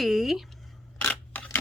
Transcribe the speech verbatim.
Okay.